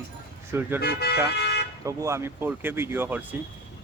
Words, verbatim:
সূর্যের মুখটা তবু আমি ফোর কে ভিডিও করছি।